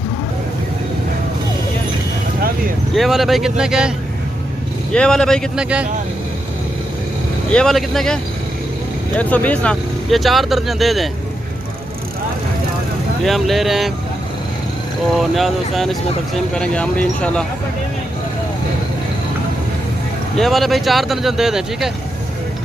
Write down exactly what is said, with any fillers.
ये वाले भाई कितने के हैं? ये वाले भाई कितने के हैं? ये वाले कितने के? एक सौ बीस ना। ये चार दर्जन दे दें। ये हम ले रहे हैं तो न्याज हुसैन इसमें तकसीम करेंगे हम भी इंशाल्लाह। ये वाले भाई चार दर्जन दे दें, ठीक है।